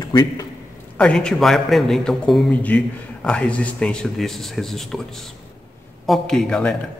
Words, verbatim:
circuito, a gente vai aprender então como medir a resistência desses resistores. Ok, galera.